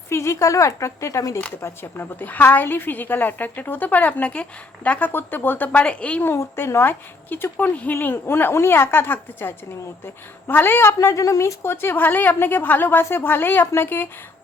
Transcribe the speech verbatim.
ফিজিক্যালও attracted আমি দেখতে পাচ্ছি আপনার প্রতি, হাইলি ফিজিক্যাল অ্যাট্রাক্টেড হতে পারে, আপনাকে দেখা করতে বলতে পারে, এই মুহূর্তে নয়, কিছুক্ষণ হিলিং, উনি একা থাকতে চাইছেন এই মুহূর্তে, ভালোই আপনার জন্য মিস করছে, ভালোই আপনাকে ভালোবাসে, ভালোই আপনাকে